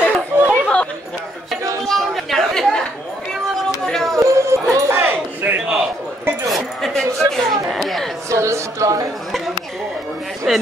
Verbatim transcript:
Hey!